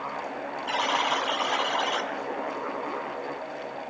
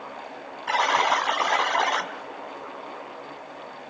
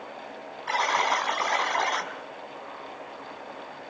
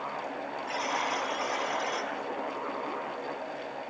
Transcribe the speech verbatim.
(no speech)